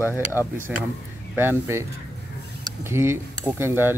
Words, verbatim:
है। अब इसे हम पैन पे घी, कुकिंग ऑयल